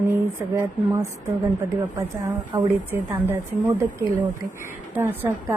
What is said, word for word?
आणि सगळ्यात मस्त गणपती बाप्पाच्या आवडीचे तांदळाचे मोदक केले होते. तर अशा